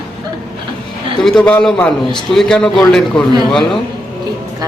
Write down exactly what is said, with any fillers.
তুমি তো ভালো মানুষ, তুমি কেন গোল্ডেন করবে বলো?